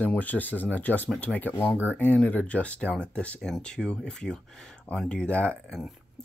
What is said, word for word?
which just is an adjustment to make it longer, and it adjusts down at this end too if you undo that, and